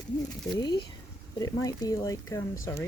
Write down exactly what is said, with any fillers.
Maybe, but it might be like, um, sorry.